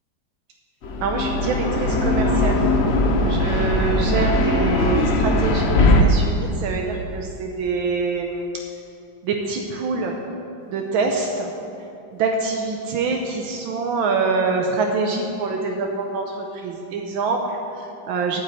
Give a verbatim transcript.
Alors moi, je suis directrice commerciale. Je gère des stratégies business unit. Ça veut dire que c'est des, des petits pools de tests, d'activités qui sont euh, stratégiques pour le développement de l'entreprise. Exemple, euh, j'ai